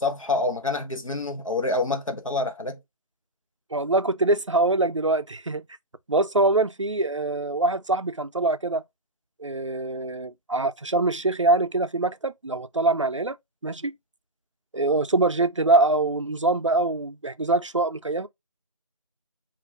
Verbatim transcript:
صفحة أو مكان أحجز منه أو ر أو مكتب بيطلّع رحلات؟ والله كنت لسه هاقول لك دلوقتي. بُص، هو عمومًا في آآ واحد صاحبي كان طالع كده آآ ع في شرم الشيخ يعني كده في مكتب لو هتطلّع مع العيلة ماشي، آآ سوبر جيت بقى ونظام بقى وبيحجزوا لك شقق مكيّفة.